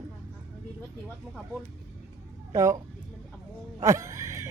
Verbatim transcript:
Liwat-liwat mo kapon. Oh.